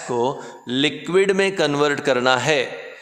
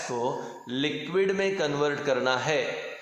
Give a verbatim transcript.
को लिक्विड में कन्वर्ट करना है